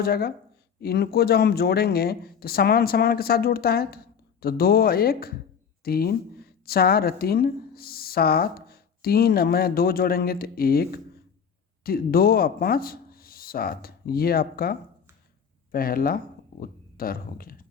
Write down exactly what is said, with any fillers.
हो जाएगा, इनको जब हम जोड़ेंगे तो समान समान के साथ जोड़ता है, तो दो एक तीन, चार तीन सात, तीन में दो जोड़ेंगे तो एक, दो और पाँच सात। ये आपका पहला उत्तर हो गया।